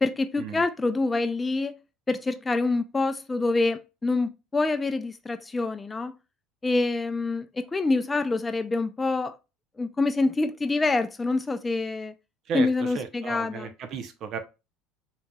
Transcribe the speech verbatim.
Perché più che Mh. altro tu vai lì per cercare un posto dove non puoi avere distrazioni, no, ehm, e quindi usarlo sarebbe un po', mhmm, come sentirti diverso, non so se se mi Certo, sono certo, no, spiegata. capisco, cap